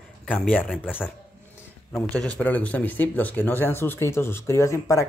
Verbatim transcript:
cambiar, reemplazar. Bueno muchachos, espero les gusten mis tips. Los que no se han suscrito, suscríbanse para